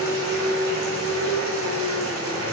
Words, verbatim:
(no speech)